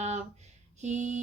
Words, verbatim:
Um, he